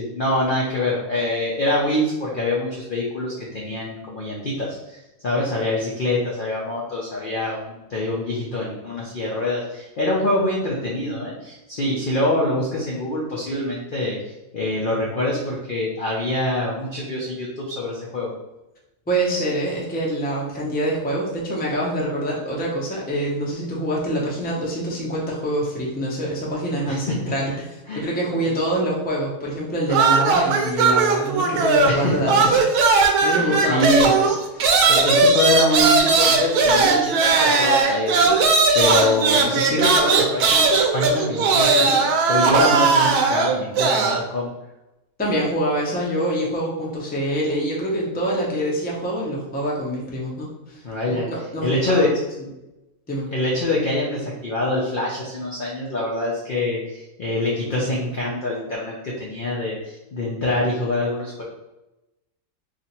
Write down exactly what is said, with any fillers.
No, nada que ver. Eh, era Wheels porque había muchos vehículos que tenían como llantitas, ¿sabes? Había bicicletas, había motos, había un, te digo, un viejito en una silla de ruedas. Era un juego muy entretenido, ¿eh? Sí, si luego lo buscas en Google, posiblemente eh, lo recuerdes porque había muchos videos en YouTube sobre ese juego. Puede ser, ¿eh? Es que la cantidad de juegos. De hecho, me acabas de recordar otra cosa. Eh, no sé si tú jugaste en la página doscientos cincuenta juegos free. No sé, esa página es ancestral. Yo creo que jugué todos los juegos. Por ejemplo, el de la lava, lo jugué la lava. No sé si te acuerdas de la lava. Ese me gustaba mucho. Sí, pues eso era muy pero sí, sí, recuerdo que la página principal, pero yo era más enfocado en el juego punto com. También jugaba esa yo y juegos punto c l. Y yo creo que toda la que decía juegos lo jugaba con mis primos, ¿no? Vaya, No, nos el hecho de, juntábamos así. Dime. el hecho de que hayan desactivado el Flash hace unos años, la verdad es que eh, le quitó ese encanto al internet que tenía de, de entrar y jugar algunos juegos.